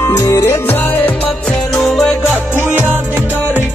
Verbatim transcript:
मेरे जाए पत्थर रोवेगा तू याद कर।